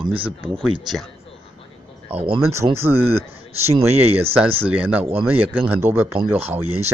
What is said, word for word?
我们是不会讲。哦，我们从事新闻业也三十年了，我们也跟很多的朋友好言相。